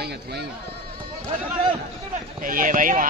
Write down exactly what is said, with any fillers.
Throwing है ये भाई।